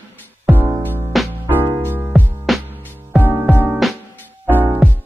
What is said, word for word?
(no speech)